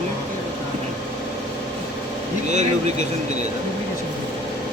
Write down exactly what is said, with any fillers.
Lubrication के लिए था।